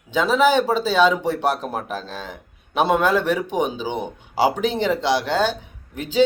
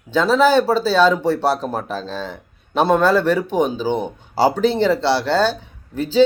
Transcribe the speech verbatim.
ஜனநாயக படத்தை யாரும் போய் பார்க்க மாட்டாங்க, நம்ம மேலே வெறுப்பு வந்துடும் அப்படிங்கிறக்காக விஜய்